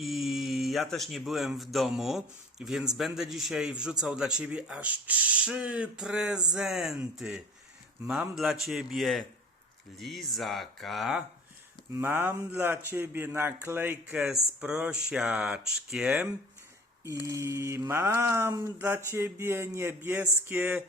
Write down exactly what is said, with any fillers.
i ja też nie byłem w domu, więc będę dzisiaj wrzucał dla Ciebie aż trzy prezenty. Mam dla Ciebie lizaka, mam dla Ciebie naklejkę z prosiaczkiem i mam dla Ciebie niebieskie